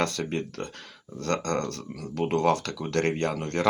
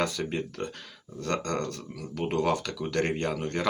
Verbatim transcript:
Я собі збудував таку дерев'яну віранду.